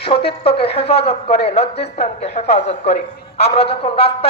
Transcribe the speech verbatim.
সতীত্বকে হেফাজত করে, লজ্জাস্থানকে হেফাজত করে। আমরা যখন রাস্তায়